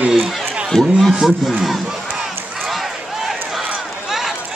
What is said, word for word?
Way off first down.